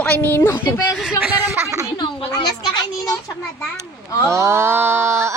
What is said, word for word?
Kay Ninong. fifty pesos lang na rin kay Ninong. Matigas ka kay Ninong siya, madami. Oh!